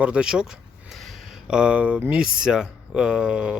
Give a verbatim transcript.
бардачок. Місця